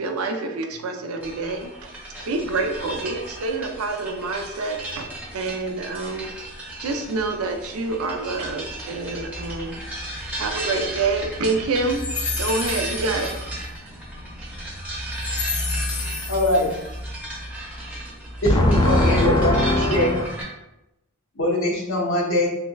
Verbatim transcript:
your life if you express it every day. Be grateful. Be, stay in a positive mindset, and um, just know that you are loved. And um, have a great day. And Kim, go ahead. You got it. All right. This week on Motivational Monday.